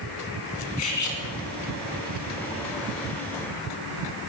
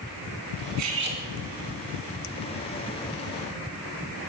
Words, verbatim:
(no speech)